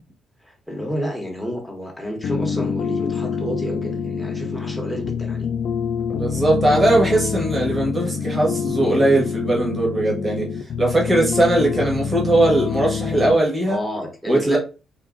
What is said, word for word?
اللي هو لأ، يعني هو هو أنا مش فاهم أصلًا هو ليه متحط واطي أوي كده، يعني أنا شايف إن عشرة قليل جدًا عليه. بالظبط، انا بحس ان ليفاندوفسكي حظه قليل في البالون دور بجد. يعني لو فاكر السنه اللي كان المفروض هو المرشح الاول ليها، آه، ال واتل...